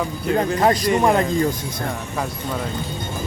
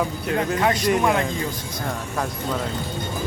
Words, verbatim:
Bir kere kaç numara giyiyorsun sen? Ha, kaç numaraymış.